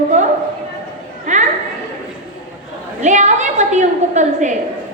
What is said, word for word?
हाँ, ले आओगे पतियों को कल से।